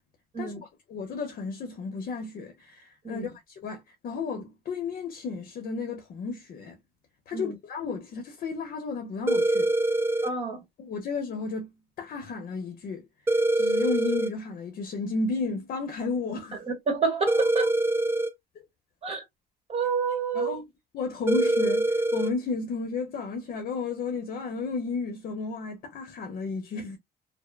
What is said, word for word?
但是嗯我我住的城市从不下雪，嗯，就很嗯奇怪。然后我对面寝室的那个同学，他就不嗯，让我去，他就非拉着我，他不让我去。哦，我这个时候就大喊了一句，就是用英语喊了一句"神经病，放开我"。然后我同学，我们寝室同学早上起来跟我说："你昨晚上用英语说梦话，还大喊了一句。"